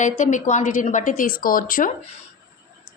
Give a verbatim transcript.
అయితే మీ క్వాంటిటీని బట్టి తీసుకోవచ్చు.